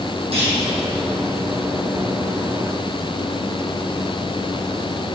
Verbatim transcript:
(no speech)